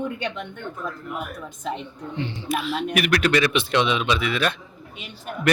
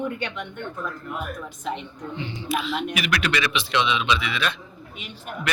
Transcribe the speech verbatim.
ಊರಿಗೆ ಬಂದು ಇಪ್ಪತ್ಮೂವತ್ತು ವರ್ಷ ಆಯ್ತು. ನಮ್ಮ ಮನೆ ಇದು ಬಿಟ್ಟು ಬೇರೆ ಪುಸ್ತಕ ಯಾವ್ದಾದ್ರು ಬರ್ದಿದ್ದೀರಾ? ಏನ್ ಸರ್?